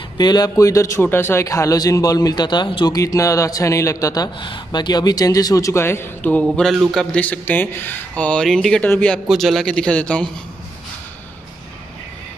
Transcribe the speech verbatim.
पहले आपको इधर छोटा सा एक हैलोजन बॉल मिलता था जो कि इतना ज़्यादा अच्छा नहीं लगता था, बाकी अभी चेंजेस हो चुका है। तो ओवरऑल लुक आप देख सकते हैं और इंडिकेटर भी आपको जला के दिखा देता हूँ।